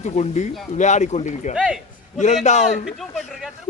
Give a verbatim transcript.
கொண்டு விளையாடி கொண்டிருக்கிறார். இரண்டாவது